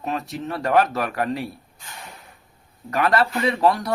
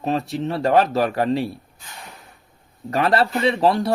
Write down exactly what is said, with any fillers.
কোনো চিহ্ন দেওয়ার দরকার নেই। গাঁদা ফুলের গন্ধ